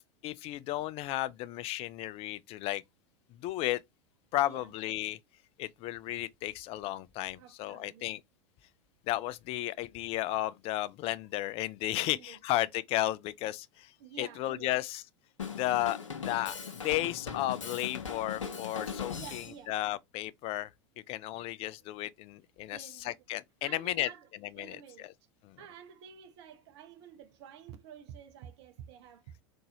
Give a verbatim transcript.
if you don't have the machinery to like do it, Yeah. probably it will really takes a long time. So I think that was the idea of the blender in the Yes. article, because it Yeah. will just the the days of labor for Yeah. soaking Yeah. the paper, you can only just do it in in a In second, in a and minute, and in a in a minute, minute. yes. Mm. And the thing is, like, I even the drying process, I guess they have